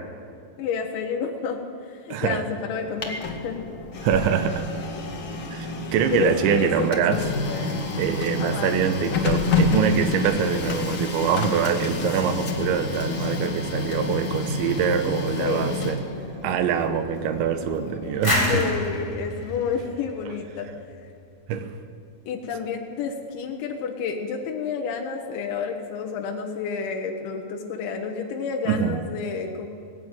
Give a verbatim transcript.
Ya se llegó. Ya, se paró de contar. Creo que la chica que nombrás eh, va a salir en TikTok. Es una que siempre sale como tipo, vamos a probar el tono más oscuro de tal marca que salió, o el concealer, o la base. Ah, la amo, me encanta ver su contenido. Sí, es muy bonita. Y también de skincare, porque yo tenía ganas, eh, ahora que estamos hablando así de productos coreanos, yo tenía ganas de